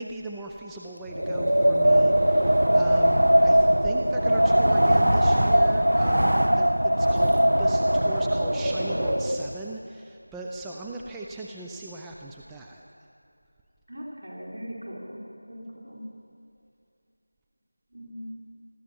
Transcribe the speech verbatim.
be the more feasible way to go for me. Um, I think they're going to tour again this year. Um, it's called, this tour is called Shiny World seven, but so I'm going to pay attention and see what happens with that.